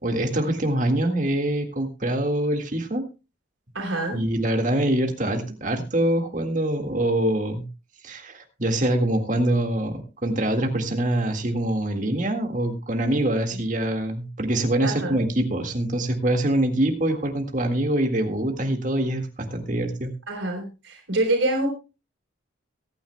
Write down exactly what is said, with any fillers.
Bueno, estos últimos años he comprado el FIFA Ajá. y la verdad me divierto alt- harto jugando, o ya sea como jugando contra otras personas así como en línea o con amigos, así ya, porque se pueden hacer como Ajá. equipos, entonces puedes hacer un equipo y jugar con tus amigos y debutas y todo y es bastante divertido. Ajá. Yo llegué a